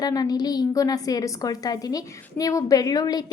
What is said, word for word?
ನಾನಿಲ್ಲಿ ಇಂಗುನ ಸೇರಿಸ್ಕೊಳ್ತಾ ಇದ್ದೀನಿ. ನೀವು ಬೆಳ್ಳುಳ್ಳಿ